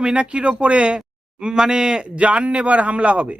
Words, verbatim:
মীনাক্ষীর ওপরে মানে জান নেবার হামলা হবে।